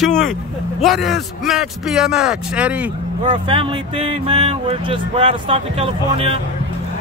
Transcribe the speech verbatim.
Chewy, what is Max B M X, Eddie? We're a family thing, man. We're just, we're out of Stockton, California.